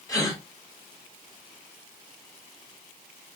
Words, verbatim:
(no speech)